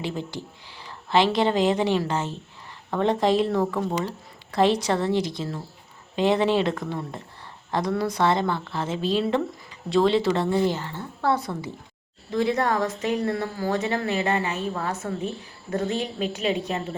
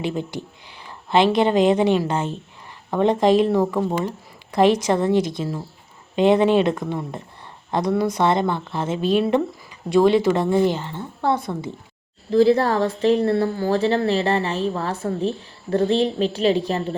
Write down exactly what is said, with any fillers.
അടിപറ്റി. ഭയങ്കര വേദനയുണ്ടായി. അവൾ കയ്യിൽ നോക്കുമ്പോൾ കൈ ചതഞ്ഞിരിക്കുന്നു. വേദന എടുക്കുന്നുണ്ട്. അതൊന്നും സാരമാക്കാതെ വീണ്ടും ജോലി തുടങ്ങുകയാണ് വാസന്തി. ദുരിതാവസ്ഥയിൽ നിന്നും മോചനം നേടാനായി വാസന്തി ധൃതിയിൽ മെറ്റിലടിക്കാൻ തുടങ്ങി.